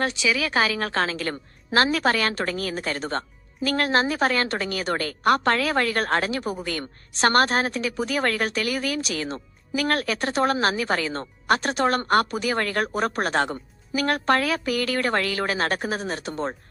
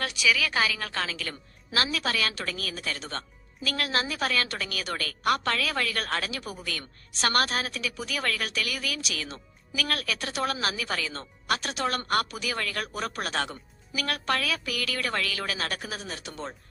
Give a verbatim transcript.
നിങ്ങൾ ചെറിയ കാര്യങ്ങൾക്കാണെങ്കിലും നന്ദി പറയാൻ തുടങ്ങിയെന്ന് കരുതുക. നിങ്ങൾ നന്ദി പറയാൻ തുടങ്ങിയതോടെ ആ പഴയ വഴികൾ അടഞ്ഞു പോകുകയും സമാധാനത്തിന്റെ പുതിയ വഴികൾ തെളിയുകയും ചെയ്യുന്നു. നിങ്ങൾ എത്രത്തോളം നന്ദി പറയുന്നു അത്രത്തോളം ആ പുതിയ വഴികൾ ഉറപ്പുള്ളതാകും. നിങ്ങൾ പഴയ പേടിയുടെ വഴിയിലൂടെ നടക്കുന്നത് നിർത്തുമ്പോൾ